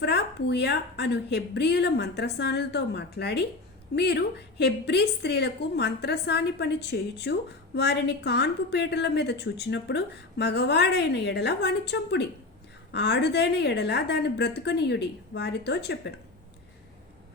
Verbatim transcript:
ఫ్రా పూయా అను హెబ్రీయుల మంత్రసానులతో మాట్లాడి, మీరు హెబ్రీ స్త్రీలకు మంత్రసాని పని చేయుచు వారిని కాన్పు పీటల మీద చూచినప్పుడు మగవాడైన ఎడల వాని చంపుడి, ఆడుదైన ఎడల దాన్ని బ్రతుకనీయుడి వారితో చెప్పారు.